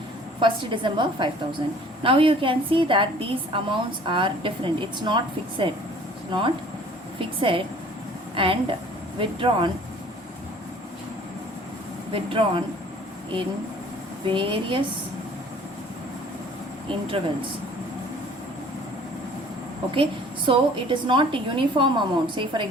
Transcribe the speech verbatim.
first December five thousand. Now you can see that these amounts are different. It's not fixed, it's not fixed and withdrawn withdrawn in various intervals. Okay, so it is not a uniform amount. Say for example